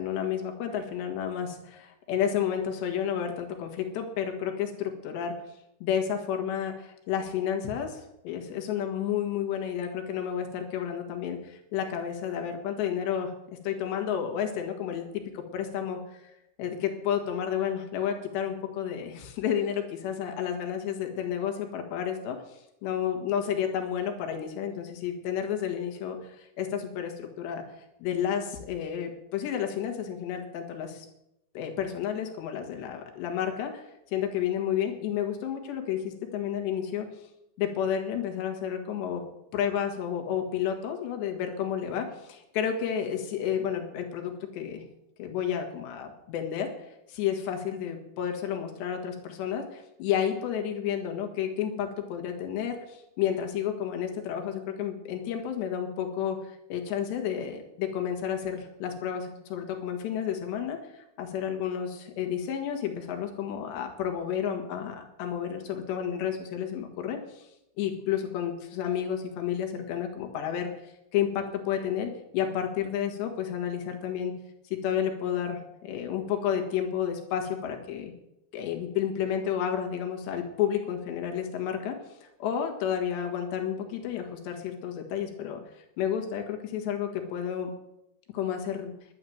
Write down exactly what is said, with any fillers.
en una misma cuenta, al final nada más en ese momento soy yo, no va a haber tanto conflicto, pero creo que estructurar de esa forma las finanzas es, es una muy, muy buena idea. Creo que no me voy a estar quebrando también la cabeza de a ver cuánto dinero estoy tomando o este, ¿no? Como el típico préstamo eh, que puedo tomar de, bueno, le voy a quitar un poco de, de dinero quizás a, a las ganancias de, del negocio para pagar esto. No, no sería tan bueno para iniciar, entonces sí, tener desde el inicio esta superestructura de las, eh, pues sí, de las finanzas en general, tanto las Eh, personales como las de la, la marca, siento que viene muy bien. Y me gustó mucho lo que dijiste también al inicio de poder empezar a hacer como pruebas o, o pilotos, ¿no? De ver cómo le va. Creo que, eh, bueno, el producto que, que voy a, como a vender, sí es fácil de podérselo mostrar a otras personas y ahí poder ir viendo, ¿no? Qué, qué impacto podría tener mientras sigo como en este trabajo. O sea, creo que en tiempos me da un poco eh, chance de, de comenzar a hacer las pruebas, sobre todo como en fines de semana, hacer algunos eh, diseños y empezarlos como a promover o a, a mover, sobre todo en redes sociales se me ocurre, incluso con sus amigos y familia cercana, como para ver qué impacto puede tener y a partir de eso pues analizar también si todavía le puedo dar eh, un poco de tiempo, de espacio para que, que implemente o abra, digamos, al público en general esta marca, o todavía aguantar un poquito y ajustar ciertos detalles. Pero me gusta, creo que sí es algo que puedo como hacer